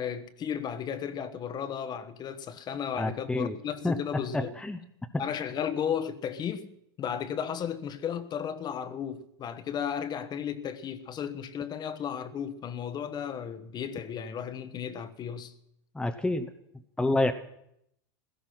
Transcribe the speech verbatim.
كتير، بعد كده ترجع تبردها، بعد كده تسخنها، بعد كده تبرد، اكيد. نفس كده بالظبط. انا شغال جوه في التكييف، بعد كده حصلت مشكله اضطر اطلع على الروف، بعد كده ارجع تاني للتكييف، حصلت مشكله تانية اطلع على الروف، فالموضوع ده بيتعب يعني، الواحد ممكن يتعب فيه اصلا. اكيد. الله يعين.